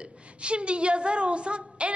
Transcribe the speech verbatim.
Şimdi yazar olsan en